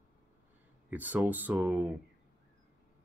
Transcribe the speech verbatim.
It's also